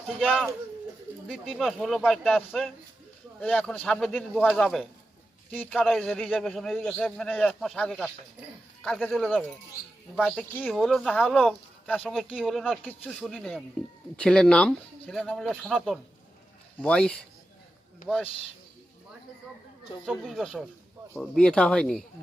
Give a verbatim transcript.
ঠিক আছে, দুই তিন মাস হলো বাড়িতে আসছে, এখন সামনের দিন গোয়া যাবে, টিকিট কাটা হয়েছে, রিজার্ভেশন হয়ে গেছে, মানে এক মাস আগে কাটছে, কালকে চলে যাবে। বাড়িতে কি হলো না হলো, তার সঙ্গে কি হলো না কিচ্ছু শুনি নেই আমি। ছেলের নাম? ছেলের নাম হলো সনাতন। বয়স? বয়স চব্বিশ বছর। বিয়ে থা হয়নি?